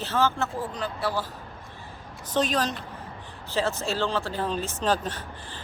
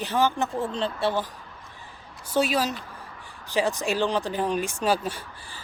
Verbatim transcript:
Ihawak na ko og nagtawa. So yun, shout out sa ilong na to dihang lisngag.